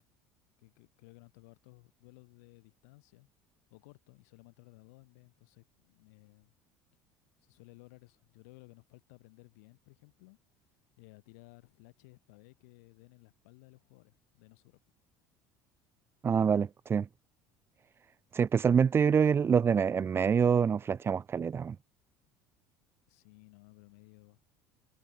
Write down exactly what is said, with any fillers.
que, que creo que nos han tocado hartos duelos de distancia o cortos y solamente hablar de a dos en vez, entonces eh, se suele lograr eso. Yo creo que lo que nos falta aprender bien, por ejemplo, eh, a tirar flashes para ver que den en la espalda de los jugadores, de nosotros. Ah, vale, sí. Sí, especialmente yo creo que los de me- en medio nos flasheamos caleta, weón. Sí, no, pero medio